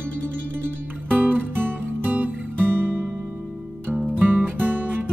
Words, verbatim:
(no speech)